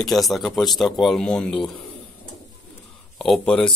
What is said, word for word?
Asta capăcită cu al mondo au părăsit